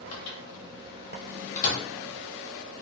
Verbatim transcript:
(no speech)